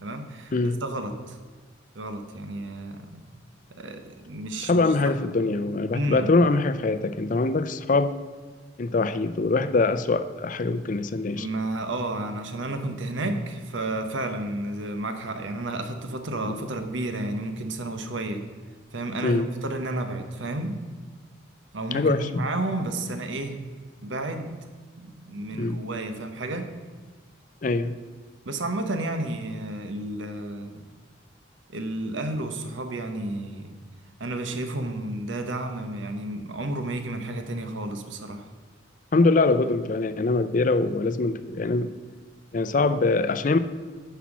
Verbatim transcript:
تمام. بس ده امم. غلط، غلط يعني. آه، مش الصحاب مش أهم حاجة في صح. الدنيا، وأنا بعت- بعتبرهم أهم حاجة في حياتك. أنت ما عندكش صحاب، أنت وحيد، والوحدة أسوأ حاجة ممكن الإنسان يعيشها. ما اه يعني عشان انا كنت هناك ففعلا زي- معاك حق يعني. انا اخدت فتره فتره كبيره يعني، ممكن سنه وشويه. فاهم، انا اللي امم. مختار ان انا ابعد. فاهم، او حاجة ممكن اكون وحشة. معاهم بس انا ايه، بعد من امم. جوايا. فاهم حاجه. أيوه. بس عامه يعني آه، ال- الاهل والصحاب يعني انا بشايفهم ده دعم يعني، عمره ما يجي من حاجه تانية خالص بصراحه. الحمد لله على وجودهم فعلا، يعني نعمة كبيرة ولازم يعني. يعني صعب عشان هي